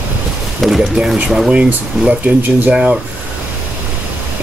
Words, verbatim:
Really got damage to my wings. Left engine's out.